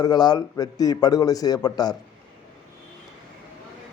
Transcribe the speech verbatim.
அவர்களால் வெட்டி படுகொலை செய்யப்பட்டார்.